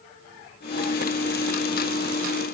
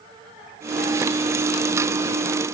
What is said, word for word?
(no speech)